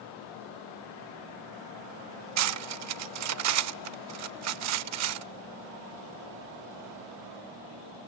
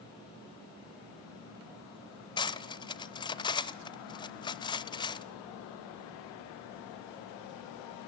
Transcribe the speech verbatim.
(no speech)